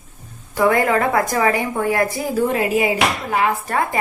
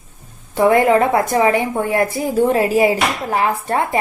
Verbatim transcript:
துவையலோட பச்சை வடையும் போயாச்சு. இதுவும் ரெடி ஆயிடுச்சு. இப்போ லாஸ்டா